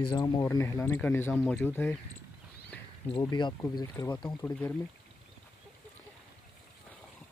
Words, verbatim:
निज़ाम और नहलाने का निज़ाम मौजूद है, वो भी आपको विज़िट करवाता हूँ थोड़ी देर में।